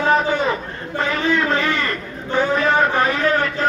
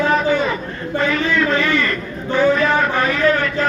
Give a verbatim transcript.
ਪਹਿਲੀ ਮਈ ਦੋ ਹਜ਼ਾਰ ਬਾਈ ਦੇ ਵਿੱਚ